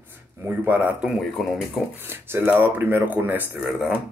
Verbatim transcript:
muy barato, muy económico. Se lava primero con este, ¿verdad?